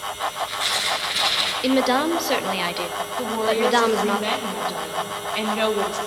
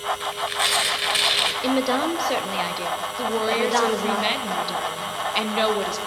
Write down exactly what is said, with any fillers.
In Madame, certainly I do. The world but Madame is not... men who do, and know what is